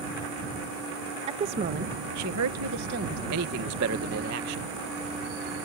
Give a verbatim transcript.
At this moment, she heard through the stillness. Anything was better than inaction.